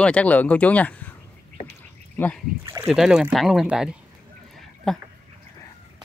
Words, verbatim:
là chất lượng cô chú nha. Đi tới luôn em, thẳng luôn em, tại đi.